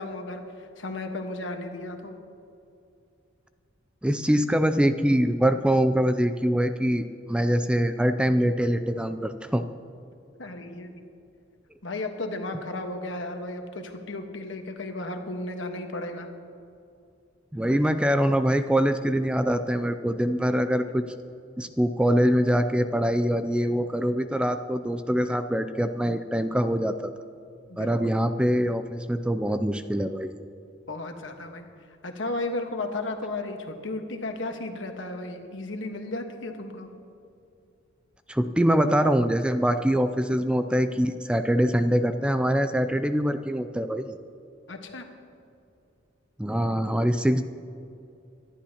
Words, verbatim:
अगर समय पर मुझे आने दिया तो। इस चीज का बस एक ही वर्क फ्रॉम होम का बस एक ही हुआ है कि मैं जैसे हर टाइम लेटे लेटे काम करता हूँ। अरे ये भाई अब तो दिमाग खराब हो गया यार भाई, अब तो छुट्टी उट्टी लेके कहीं बाहर घूमने जाना ही पड़ेगा। वही मैं कह रहा हूँ ना भाई, कॉलेज के दिन याद आते हैं मेरे को। दिन भर अगर कुछ स्कूल कॉलेज में जाके पढ़ाई और ये वो करो भी तो रात को दोस्तों के साथ बैठ के अपना एक टाइम का हो जाता था। पर अब बहुत यहाँ पे ऑफिस में तो बहुत मुश्किल है भाई। बहुत ज्यादा भाई। अच्छा भाई मेरे को बता रहा, तुम्हारी छुट्टी उट्टी का क्या सीन रहता है भाई, इजीली मिल जाती है तुमको? छुट्टी मैं बता रहा हूँ, जैसे बाकी ऑफिसेज में होता है कि सैटरडे संडे करते हैं, हमारे यहाँ सैटरडे भी वर्किंग होता है भाई। अच्छा। हाँ, हमारी सिक्स